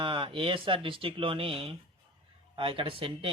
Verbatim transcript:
ASR డిస్టిక్లోని ఇక్కడ సెంటే